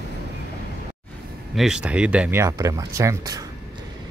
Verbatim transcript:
Niistä idem jää prema centru.